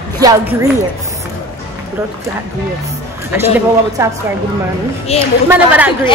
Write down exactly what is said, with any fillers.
Yeah, grace. Look at grace. And she never want to talk to her good man. Yeah, man never that grace.